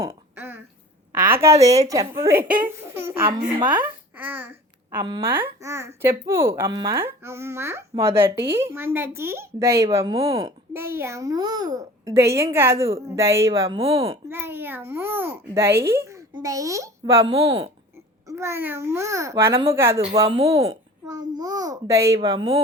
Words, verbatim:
ఆ కాదే చెప్పవే. అమ్మ అమ్మ చెప్పు. అమ్మ మొదటి దైవము. దెయ్యం కాదు, దైవము. దైవము. వనము కాదు, వము. దైవము.